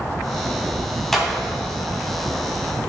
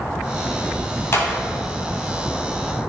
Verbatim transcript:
(no speech)